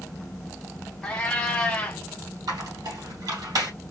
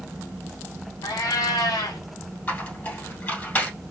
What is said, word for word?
(no speech)